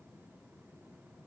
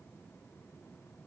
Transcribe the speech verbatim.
(no speech)